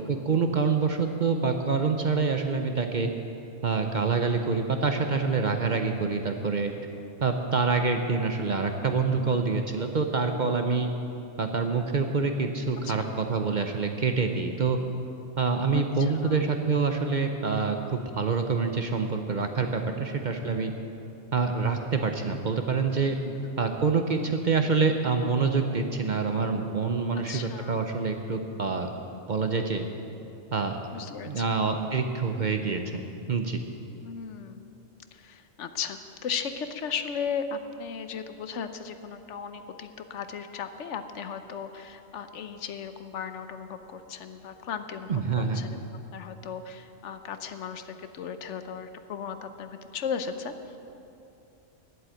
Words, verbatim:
কোনো কারণবশত বা কারণ ছাড়াই আসলে আমি তাকে আ গালাগালি করি বা তার সাথে আসলে রাগারাগি করি। তারপরে আ তার আগের দিন আসলে আরেকটা বন্ধু কল দিয়েছিল। তো তার কল আমি আ তার মুখের উপরে কিছু খারাপ কথা বলে আসলে কেটে দিই। তো আ আমি আচ্ছা। বন্ধুদের সাথেও আসলে আ খুব ভালো রকমের যে সম্পর্ক রাখার ব্যাপারটা সেটা আসলে আমি আ রাখতে পারছি না। বলতে পারেন যে আ কোনো কিছুতে আসলে আ মনোযোগ দিচ্ছি না। আর আমার মন আচ্ছা, মানসিকতাটাও আসলে একটু আ বলা যায় যে আ বুঝতে আ পেরেছি। অতিরিক্ত হয়ে গিয়েছে। জি। হুম, আচ্ছা। তো সেক্ষেত্রে আসলে আপনি যেহেতু বোঝা যাচ্ছে যে কোনো একটা অনেক অতিরিক্ত কাজের চাপে আপনি হয়তো আ এই যে এরকম বার্ন আউট অনুভব করছেন বা ক্লান্তি অনুভব হ্যাঁ, হ্যাঁ। করছেন এবং আপনার হয়তো আ কাছের মানুষদেরকে দূরে ঠেলে দেওয়ার একটা প্রবণতা আপনার ভেতর চলে এসেছে।